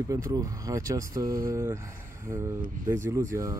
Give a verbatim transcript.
Pentru această deziluzia